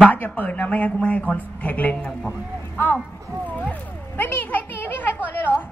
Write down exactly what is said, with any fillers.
ฟ้าจะเปิดนะไม่งั้นกูไม่ให้คอนแทคเลนส์นะบอกอ้าวไม่มีใครตีไม่มีใครเปิดเลยเหรอ